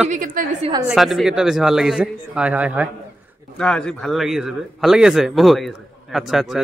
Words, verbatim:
certificate পাই বেশি ভালো লাগে সার্টিফিকেটটা বেশি ভালো লাগিছে হাই হাই হাই না আজি ভালো লাগি আছে ভালো লাগি আছে বহুত আচ্ছা আচ্ছা